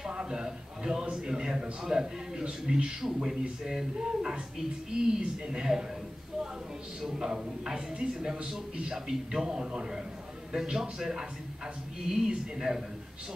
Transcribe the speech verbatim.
Father does in heaven, so that it should be true when he said, as it is in heaven, so uh, as it is in heaven, so it shall be done on earth. Then John said, as it as he is in heaven, so